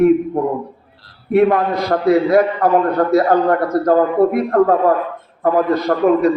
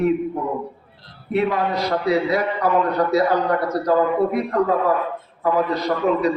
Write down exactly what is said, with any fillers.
ঈদ করুন। ঈমানের সাথে নেক আমলের সাথে আল্লাহর কাছে যাওয়ার তৌফিক আল্লাহ পাক আমাদের সকলকে